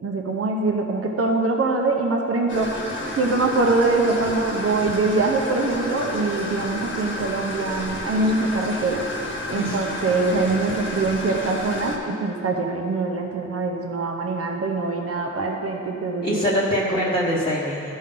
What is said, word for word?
no sé cómo decirlo, como que todo el mundo lo conoce y más, por ejemplo, siempre me acuerdo de eso cuando voy de viaje, por ejemplo, y digamos aquí en Colombia hay mucha carretera, entonces hay mucho frío en ciertas zonas y pues está lleno de niebla, entonces a veces uno va manejando y no ve nada para el frente, entonces Y solo te acuerdas de esa idea.